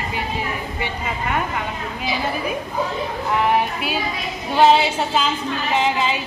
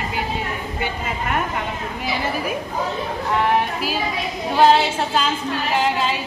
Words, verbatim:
बैठा था पालमपुर में, है ना दीदी। और फिर दोबारा ऐसा चांस मिल गया गाइस